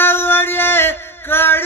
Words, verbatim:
आवडे कड